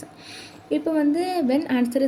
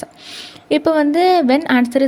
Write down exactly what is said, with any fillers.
இப்போ வந்து when answer is